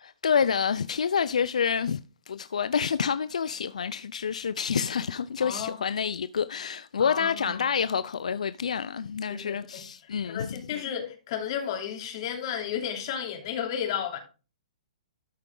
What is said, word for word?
对的，披萨其实不错，但是他们就喜欢吃芝士披萨，他们就喜哦欢那一个。不过大家长哦，大以后口味会变了，但是，对对对，可嗯，能就就是可能就是某一时间段有点上瘾那个味道吧。